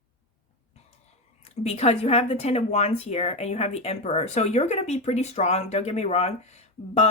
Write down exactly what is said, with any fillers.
because you have the Ten of Wands here and you have the Emperor. So you're going to be pretty strong, don't get me wrong, but